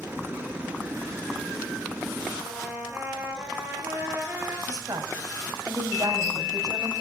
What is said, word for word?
Stop. And then you guys